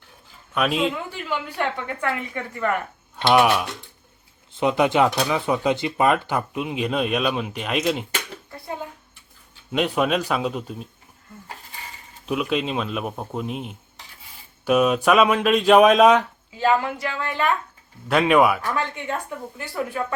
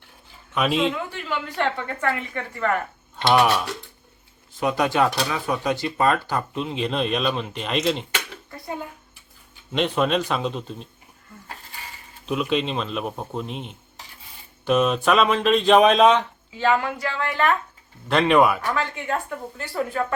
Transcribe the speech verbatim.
आणि तुझी मम्मी स्वयंपाक चांगली करते बाळा. हा, स्वतःच्या हाताने स्वतःची पाठ थापटून घेणं याला म्हणते, आहे का नाही? कशाला नाही, सोन्याला सांगत होतो मी, तुला काही नाही म्हणलं बापा कोणी. तर चला मंडळी जेवायला या, मग जेवायला. धन्यवाद. आम्हाला काही जास्त भूक नाही, सोनूच्या